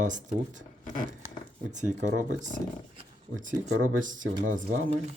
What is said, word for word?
У нас тут, у цій коробочці, у цій коробочці у нас з вами